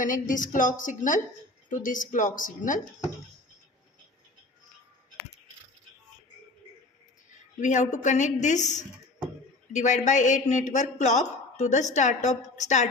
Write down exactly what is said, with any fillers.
Connect this clock signal to this clock signal. We have to connect this divide by eight network clock to the start of start